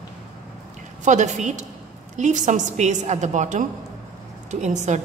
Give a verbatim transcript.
For the feet, leave some space at the bottom to insert